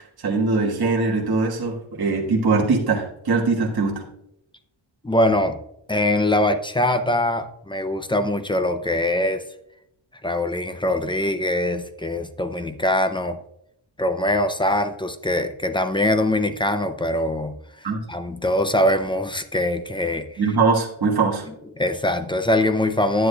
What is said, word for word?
saliendo del género y todo eso, eh, tipo artistas, ¿qué artistas te gustan? Bueno, en la bachata me gusta mucho lo que es Raulín Rodríguez, que es dominicano, Romeo Santos, que, que también es dominicano, pero Ah, am, todos sabemos que, que, muy famoso, muy famoso. exacto, es alguien muy famoso.